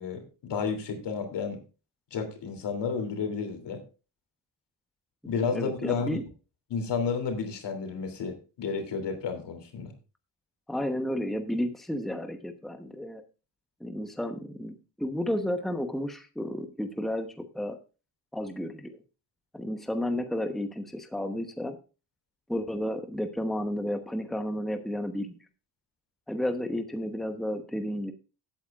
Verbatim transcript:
Eee, daha yüksekten atlayacak insanları öldürebiliriz de. Biraz da Evet böyle, ya hani, bir insanların da bilinçlendirilmesi gerekiyor deprem konusunda. Aynen öyle. Ya bilinçsizce hareket bence. Hani insan bu da zaten okumuş, ııı, kültürlerde çok daha az görülüyor. Hani insanlar ne kadar eğitimsiz kaldıysa burada deprem anında veya panik anında ne yapacağını bilmiyor. Hani biraz da eğitimli, biraz da dediğin gibi